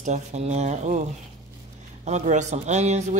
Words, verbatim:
stuff in there. Ooh, I'm gonna grill some onions with